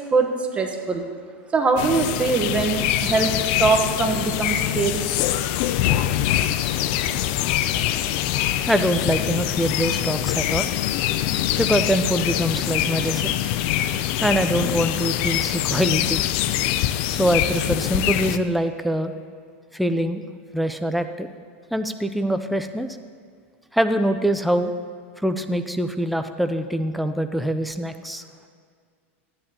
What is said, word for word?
food stressful. So how do you feel when health talk from becomes scary? I don't like you know fear-based talks at all, because then food becomes like medicine, and I don't want to feel sick while eating. So I prefer simple reason like uh, feeling fresh or active. And speaking of freshness, have you noticed how fruits makes you feel after eating compared to heavy snacks?